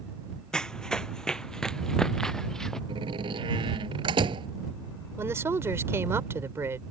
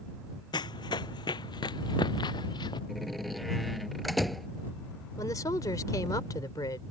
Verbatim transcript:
When the soldiers came up to the bridge,